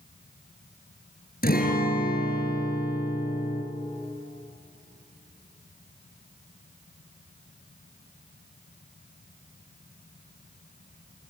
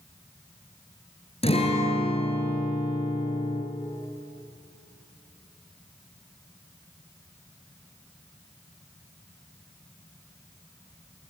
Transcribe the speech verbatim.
(no speech)